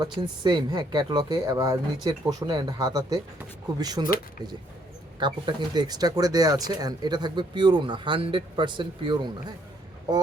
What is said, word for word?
পাচ্ছেন সেম, হ্যাঁ ক্যাটলগে আবার নিচের পোর্শনে অ্যান্ড হাতাতে খুবই সুন্দর। এই যে কাপড়টা কিন্তু এক্সট্রা করে দেওয়া আছে অ্যান্ড এটা থাকবে পিওর উন্না, হান্ড্রেড পার্সেন্ট পিওর উন্না, হ্যাঁ